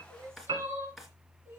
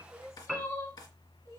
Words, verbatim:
(no speech)